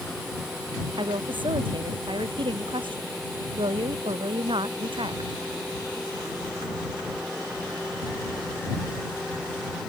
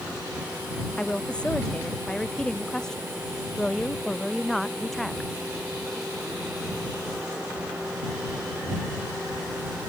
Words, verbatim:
I will facilitate it by repeating the question. Will you or will you not be checked?